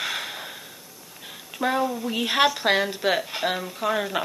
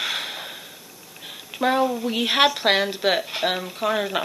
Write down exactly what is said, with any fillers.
Tomorrow we had plans, but um, Connor's not